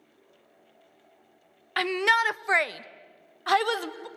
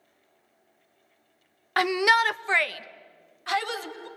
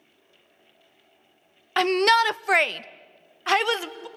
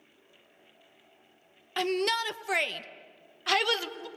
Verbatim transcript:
I'm not afraid. I was